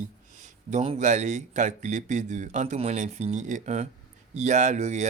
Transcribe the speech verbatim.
Donc, vous allez calculer P deux. Entre moins l'infini et un, il y a le réel